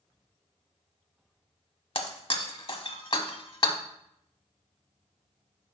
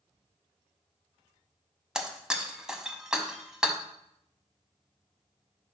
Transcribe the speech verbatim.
(no speech)